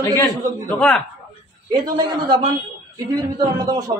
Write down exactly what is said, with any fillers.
দেখেন ঢোকা এই জন্য কিন্তু জাপান পৃথিবীর ভিতর অন্যতম